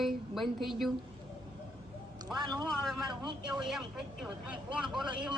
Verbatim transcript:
બંધ થઈ ગયું.